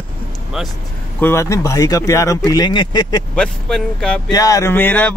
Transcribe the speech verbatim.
मस्त। कोई बात नहीं, भाई का प्यार हम पी लेंगे। बचपन का प्यार, प्यार मेरा